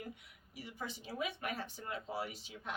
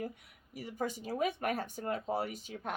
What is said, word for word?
the person you're with might have similar qualities to your past.